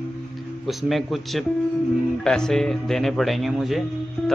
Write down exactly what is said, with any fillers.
उसमें कुछ पैसे देने पड़ेंगे मुझे।